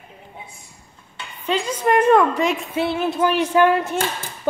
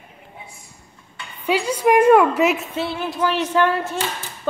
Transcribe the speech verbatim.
Fidget spinners were a big thing in twenty seventeen, but